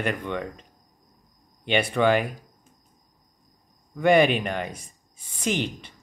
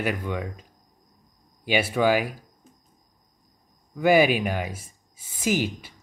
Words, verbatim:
Another word. Yes, try. Very nice. Seat.